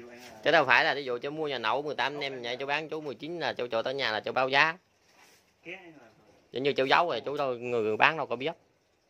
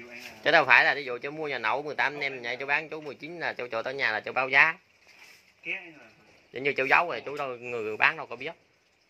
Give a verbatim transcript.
Chứ đâu phải là ví dụ cho mua nhà nậu mười tám em nhà cho bán chú mười chín là cho cho tới nhà là cho bao giá. Giống như cháu giấu rồi chú đâu người bán đâu có biết.